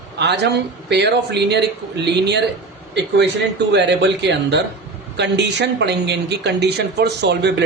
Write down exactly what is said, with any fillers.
आज हम pair of linear linear equation in two variable के अंदर कंडीशन पढ़ेंगे, इनकी कंडीशन फॉर सॉल्वेबिलिटी।